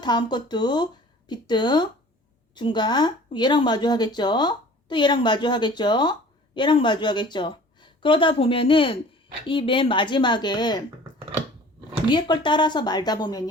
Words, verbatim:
다음 것도 빗등 중간 얘랑 마주하겠죠. 또 얘랑 마주하겠죠. 얘랑 마주하겠죠. 그러다 보면은 이 맨 마지막에 위에 걸 따라서 말다 보면요